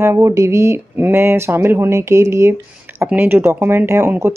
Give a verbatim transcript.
वो डीवी में शामिल होने के लिए अपने जो डॉक्यूमेंट हैं उनको